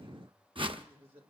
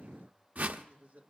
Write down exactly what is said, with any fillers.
Visit